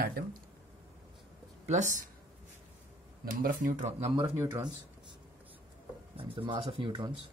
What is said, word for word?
atom plus number of neutron number of neutrons and the mass of neutrons